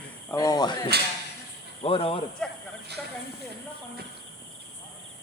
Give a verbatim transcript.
ஆமாம் over over